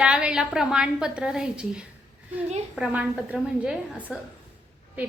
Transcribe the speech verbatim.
त्यावेळेला प्रमाणपत्र राहायची. प्रमाणपत्र म्हणजे असं